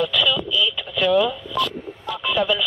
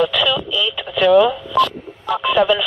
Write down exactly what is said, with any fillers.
two eight zero, Mach seven